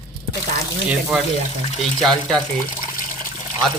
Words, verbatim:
এরপর এই চালটাকে আধ